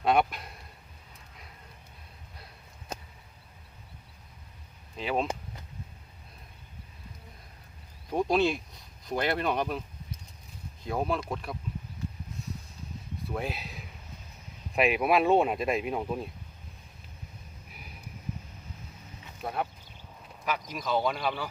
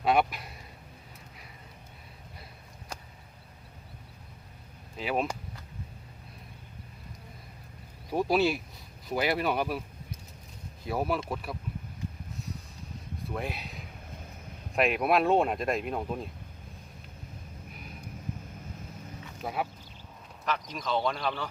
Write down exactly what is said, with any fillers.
นะครับนี่ครับผมตัวตัวนี้สวยครับพี่น้องครับเพิ่งเขียวมรกตครับสวยใส่ประมาณโลน่ะจะได้พี่น้องตัวนี้จอดครับพักกินเขาก่อนนะครับเนาะ